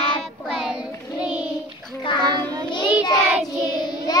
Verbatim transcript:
apple tree, come little children.